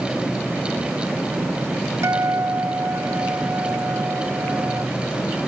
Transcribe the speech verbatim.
(no speech)